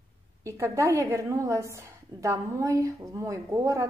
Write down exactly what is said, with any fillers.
И когда я вернулась домой, в мой город,